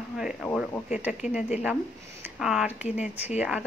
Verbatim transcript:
ওকে এটা কিনে দিলাম। আর কিনেছি